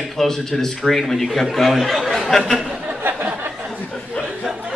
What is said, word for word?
Closer to the screen when you kept going.